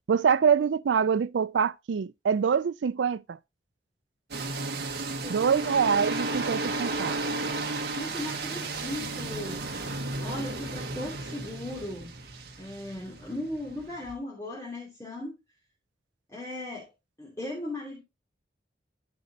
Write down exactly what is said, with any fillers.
Você acredita que uma água de coco aqui é dois reais e cinquenta centavos? dois reais e cinquenta centavos. Gente, não acredito. Olha, aqui para Porto Seguro, é, no, no verão agora, né, esse ano, é, eu e meu marido